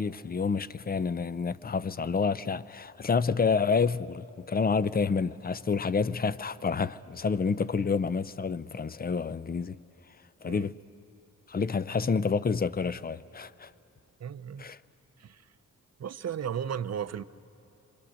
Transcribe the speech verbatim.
في اليوم مش كفايه ان انك تحافظ على اللغه. هتلاقي هتلاقي نفسك كده واقف والكلام العربي تايه منك، عايز تقول حاجات ومش عارف تعبر عنها بسبب ان انت كل يوم عمال تستخدم فرنساوي او انجليزي. فدي بتخليك حاسس ان انت فاقد الذاكره شويه. م- م. بص يعني عموما هو في